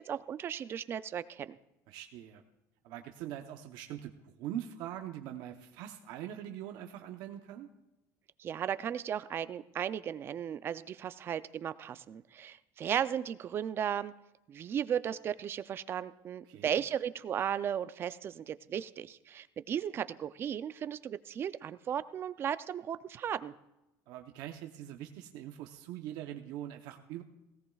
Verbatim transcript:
jetzt auch Unterschiede schnell zu erkennen. Verstehe. Aber gibt es denn da jetzt auch so bestimmte Grundfragen, die man bei fast allen Religionen einfach anwenden kann? Ja, da kann ich dir auch eigen, einige nennen, also die fast halt immer passen. Wer sind die Gründer? Wie wird das Göttliche verstanden? Okay. Welche Rituale und Feste sind jetzt wichtig? Mit diesen Kategorien findest du gezielt Antworten und bleibst am roten Faden. Aber wie kann ich jetzt diese wichtigsten Infos zu jeder Religion einfach über